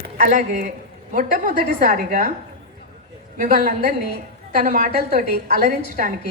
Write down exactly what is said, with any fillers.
అలాగే మొట్టమొదటిసారిగా మిమ్మల్ని అందరినీ తన మాటలతోటి అలరించడానికి